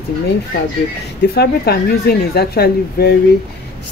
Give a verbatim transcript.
The main fabric. The fabric I'm using is actually very